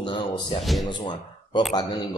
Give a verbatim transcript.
não, ou se é apenas uma propaganda